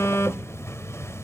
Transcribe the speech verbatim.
(no speech)